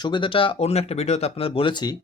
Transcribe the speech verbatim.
সুবিধাটা অন্য একটা ভিডিওতে আপনাদের বলেছি।